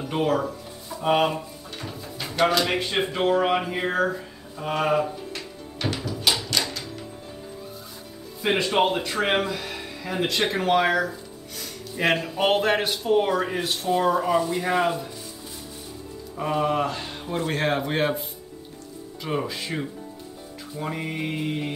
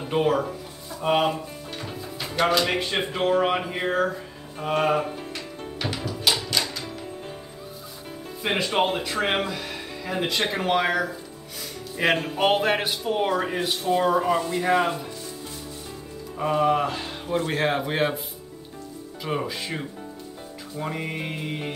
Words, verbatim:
the door. Um, got our makeshift door on here. Uh, finished all the trim and the chicken wire. And all that is for is for our, we have, uh, what do we have? We have, oh shoot, twenty...